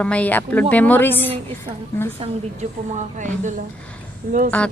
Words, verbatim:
May upload memories. Kami ng isang, isang video po mga ka-idol. At